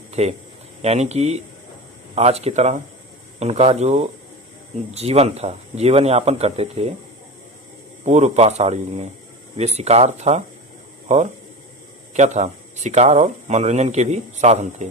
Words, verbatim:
थे, यानी कि आज की तरह उनका जो जीवन था, जीवन यापन करते थे पूर्व पाषाण युग में। वे शिकार था और क्या था, शिकार और मनोरंजन के भी साधन थे।